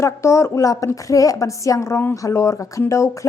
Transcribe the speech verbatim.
traktor ula pen krek ban siang rong halor ka khendau